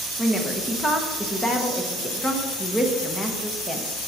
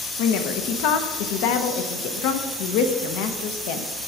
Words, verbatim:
Remember, if you talk, if you babble, if you get drunk, you risk your master's head.